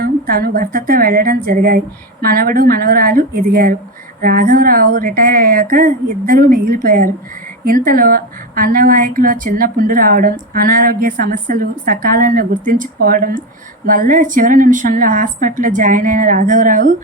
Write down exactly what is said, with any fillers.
తను భర్తతో వెళ్ళడం జరిగాయి. మనవడు మనవరాలు ఎదిగారు. రాఘవరావు రిటైర్ అయ్యాక ఇద్దరూ మిగిలిపోయారు. ఇంతలో అన్నవాహికలో చిన్న పుండు రావడం, అనారోగ్య సమస్యలు సకాలంలో గుర్తించకపోవడం వల్ల చివరి నిమిషంలో హాస్పిటల్లో జాయిన్ అయిన రాఘవరావు